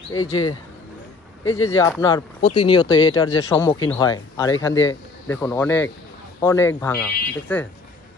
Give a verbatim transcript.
এই যে এই যে যে আপনার প্রতিনিয়ত এটার যে সম্মুখীন হয়, আর এখান দিয়ে দেখুন অনেক অনেক ভাঙা, দেখছে